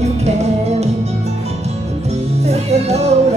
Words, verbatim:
You can take a load